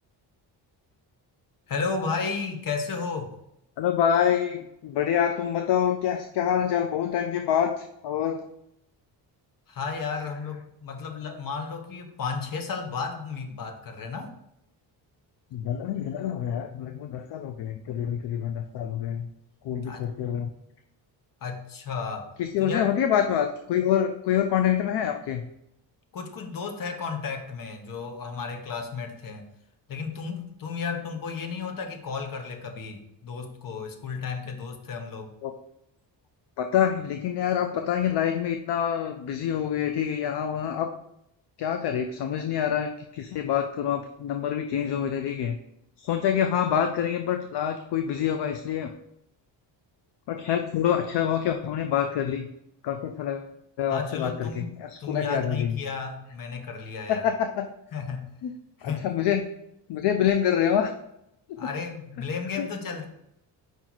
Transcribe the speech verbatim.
Hello भाई, कैसे हो? हेलो भाई। बढ़िया, तुम बताओ क्या क्या हाल चाल, बहुत टाइम के बाद। और हाँ यार, हम लोग मतलब ल- मान लो कि पाँच छह साल बाद मी- बात कर रहे हैं ना। ज्यादा नहीं, ज्यादा हो गया यार, लगभग दस साल हो गए, करीबन करीबन दस साल हो गए स्कूल को छोड़ते अ- हुए। अच्छा। किसी तो और से यार, होती है बात बात, कोई और कोई और कांटेक्ट में है आपके? कुछ कुछ दोस्त है कांटेक्ट में जो हमारे क्लासमेट थे। लेकिन तुम तुम यार, तुमको ये नहीं होता कि कॉल कर ले कभी दोस्त को? स्कूल टाइम के दोस्त थे हम लोग। तो पता है, लेकिन यार आप पता है कि लाइफ में इतना बिजी हो गए, ठीक है, यहाँ वहाँ। अब क्या करें, समझ नहीं आ रहा है कि किससे बात करूं। अब नंबर भी चेंज हो गए थे, ठीक है। सोचा कि हाँ बात करेंगे, बट आज कोई बिजी होगा इसलिए। बट खैर छोड़ो, अच्छा हुआ कि हमने बात कर ली। काफी अच्छा लगा हाँ आपसे चलो, बात तुम करके यार, तुम स्कूल लाइफ याद याद आ नहीं गई। किया, मैंने कर लिया यार। अच्छा, मुझे मुझे ब्लेम कर रहे हो? अरे, ब्लेम गेम तो चल